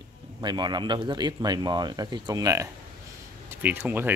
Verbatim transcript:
mày mò lắm đâu, rất ít mày mò các cái công nghệ vì không có thời